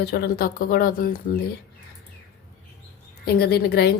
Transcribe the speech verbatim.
చూడండి తొక్క కూడా వదులుతుంది. ఇంకా దీన్ని గ్రైండ్